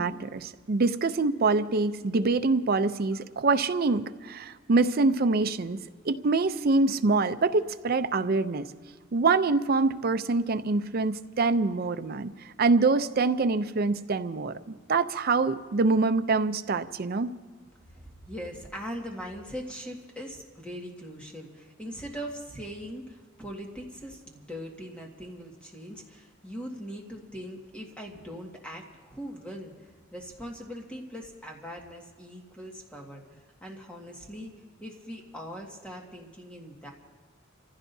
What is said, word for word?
matters. Discussing politics, debating policies, questioning misinformations, it may seem small, but it spread awareness. One informed person can influence ten more, man, and those ten can influence ten more. That's how the momentum starts, you know. Yes, and the mindset shift is very crucial. Instead of saying politics is dirty, nothing will change, you need to think if I don't act, who will? Responsibility plus awareness equals power. And honestly, if we all start thinking in that